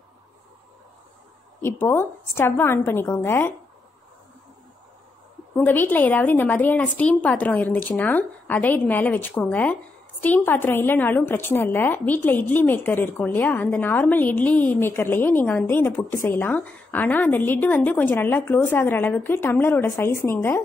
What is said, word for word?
இப்போது stove on பண்ணிக்கோங்க. உங்கள் வீட்டில் ஏதாவது இந்த மாதிரியான ஸ்டீம் பாத்திரம் இருந்துச்சுன்னா அதை இது மேலே வச்சுக்கோங்க. ஸ்டீம் பாத்திரம் இல்லைனாலும் பிரச்சனை இல்லை. வீட்டில் இட்லி மேக்கர் இருக்கும் இல்லையா, அந்த நார்மல் இட்லி மேக்கர்லேயே நீங்கள் வந்து இந்த புட்டு செய்யலாம். ஆனால் அந்த லிட்டு வந்து கொஞ்சம் நல்லா க்ளோஸ் ஆகிற அளவுக்கு டம்ளரோட சைஸ் நீங்கள்